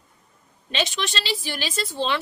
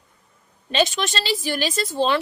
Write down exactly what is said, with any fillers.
Next question is Ulysses wants